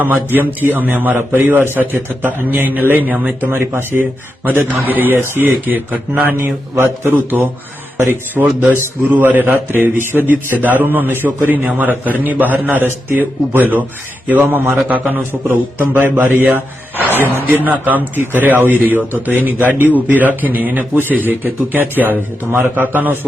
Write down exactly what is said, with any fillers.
આ માધ્યમથી અમે અમારા પરિવાર સાથે થતા અન્યાયને લઈને અમે તમારી પાસે મદદ માંગી રહ્યા છીએ કે ઘટનાની વાત કરું તો તારીખ સોળ દસ ગુરુવારે રાત્રે વિશ્વદીપ દારૂનો નશો કરીને અમારા ઘરની બહારના રસ્તે ઉભેલો. એવામાં મારા કાકાનો છોકરો ઉત્તમભાઈ બારિયા જે મંદિરના કામથી ઘરે આવી રહ્યો હતો તો એની ગાડી ઉભી રાખીને એને પૂછે છે કે તું ક્યાંથી આવે છે, તો મારા કાકાનો